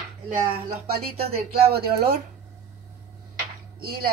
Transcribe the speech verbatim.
la, los palitos del clavo de olor y la